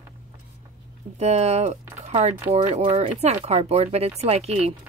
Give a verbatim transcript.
the cardboard, or it's not cardboard, but it's like a